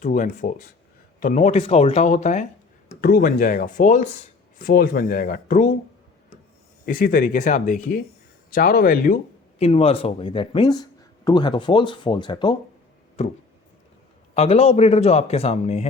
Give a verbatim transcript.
True and false. तो not इसका उल्टा होता है, ट्रू बन जाएगा फॉल्स, फॉल्स बन जाएगा ट्रू। इसी तरीके से आप देखिए चारों वैल्यू इनवर्स हो गई, दैट मीन्स ट्रू है तो फॉल्स, फॉल्स है तो ट्रू। अगला ऑपरेटर जो आपके सामने है